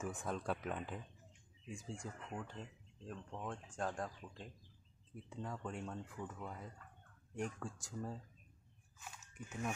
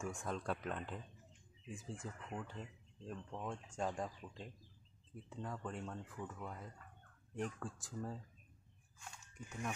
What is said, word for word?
दो साल का प्लांट है। इसमें जो फूट है ये बहुत ज़्यादा फूट है। कितना परिमाण फूट हुआ है, एक गुच्छ में कितना